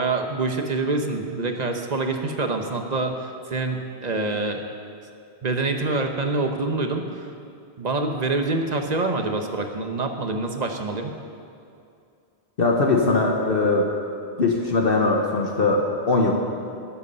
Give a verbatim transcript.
Bayağı bu işte tecrübelisin. Direkt hani sporla geçmiş bir adamsın. Hatta senin eee, beden eğitimi öğretmenliği okuduğunu duydum. Bana verebileceğin bir tavsiye var mı acaba spor hakkında? Ne yapmalıyım? Nasıl başlamalıyım? Ya tabii sana e, geçmişime dayanarak sonuçta on yıl